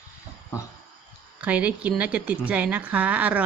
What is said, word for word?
ใครได้กินแล้วจะติดใจนะคะอร่อย